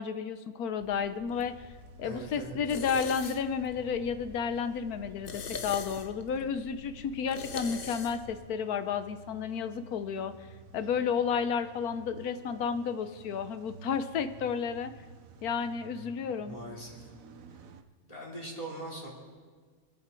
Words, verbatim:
önce biliyorsun korodaydım ve e, bu evet, sesleri evet. değerlendirememeleri ya da değerlendirmemeleri desek daha doğru olur. Böyle üzücü, çünkü gerçekten mükemmel sesleri var. Bazı insanların yazık oluyor. E, böyle olaylar falan da resmen damga basıyor bu tarz sektörlere. Yani üzülüyorum. Maalesef. Ben de işte ondan sonra